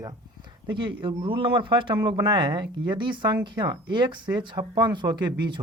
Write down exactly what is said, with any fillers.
देखिए rule number first हम लोग बनाए हैं कि यदि संख्या एक से छप्पन सौ के बीच